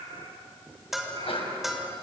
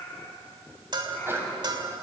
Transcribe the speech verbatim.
(no speech)